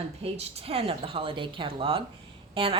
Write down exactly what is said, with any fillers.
on page ten of the holiday catalog, and I